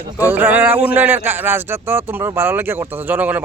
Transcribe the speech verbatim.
উন্নয়নের কাজটা তো তোমরা ভালো লাগে করতেছো, জনগণের